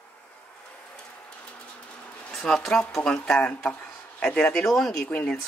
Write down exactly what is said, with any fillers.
sono troppo contenta, è della De Longhi, quindi insomma